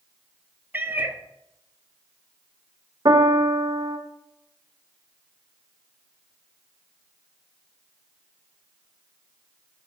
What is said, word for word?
(no speech)